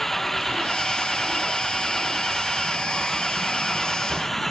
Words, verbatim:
(no speech)